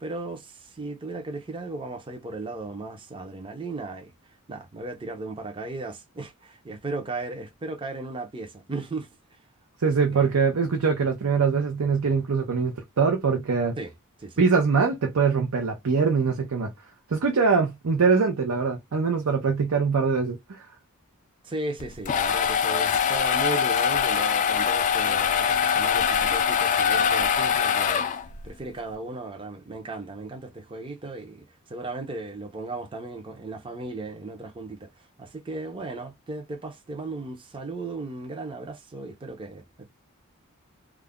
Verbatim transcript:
Pero si tuviera que elegir algo, vamos a ir por el lado más adrenalina y nada, me voy a tirar de un paracaídas y espero caer, espero caer en una pieza. Sí, sí, porque he escuchado que las primeras veces tienes que ir incluso con un instructor porque Sí, sí, sí. pisas mal, te puedes romper la pierna y no sé qué más. Se escucha interesante, la verdad, al menos para practicar un par de veces. Sí, sí, sí, la verdad que fue, fue muy divertido con todos este- estos escenarios hipotéticos y ver qué es lo que prefiere cada uno, la verdad, me me encanta, me encanta este jueguito y seguramente lo pongamos también con- en la familia, en otra juntita. Así que bueno, te, te pas- te mando un saludo, un gran abrazo y espero que